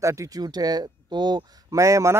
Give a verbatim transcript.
attitude है, तो मैं मना